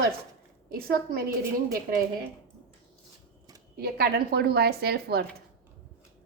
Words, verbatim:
बस इस वक्त मेरी रीडिंग देख रहे हैं, ये कार्डन फोल्ड हुआ है सेल्फ वर्थ।